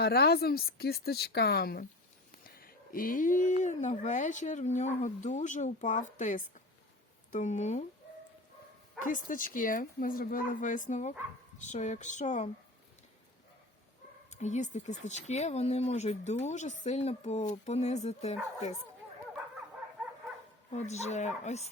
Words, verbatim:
разом з кісточками. І на вечір в нього дуже упав тиск. Тому кісточки, ми зробили висновок, що якщо їсти кісточки, вони можуть дуже сильно понизити тиск. Отже, ось